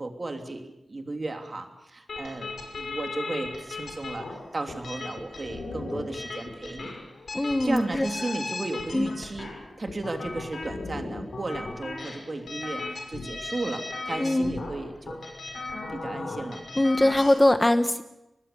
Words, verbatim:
我过了这一个月哈，呃，我就会轻松了，到时候呢，我会更多的时间陪你。这样嗯，呢，他是心里就会有个预期，他知道这个是短暂的，过两周或者过一个月就结束了，他心里嗯。会就比较安心了。嗯，就他会更安心。